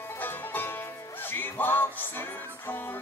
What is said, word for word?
She walks through the corn.